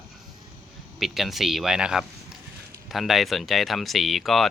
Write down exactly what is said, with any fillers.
ปิดกันสีไว้นะครับท่านใดสนใจทำสีก็